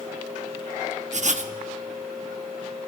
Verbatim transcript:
(no speech)